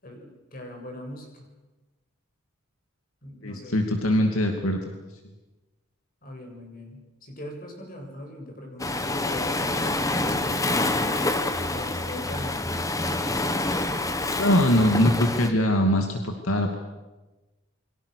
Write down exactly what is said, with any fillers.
el- que hagan buena música. No sé Estoy si totalmente de acuerdo. Sí. Ah, bien, muy bien. Si quieres, puedes continuar con la siguiente pregunta. No, no, no creo que haya más que aportar.